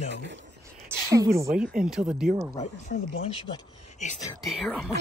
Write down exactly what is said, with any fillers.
No. She would wait until the deer were right in front of the blind. She'd be like, is there deer? I'm like,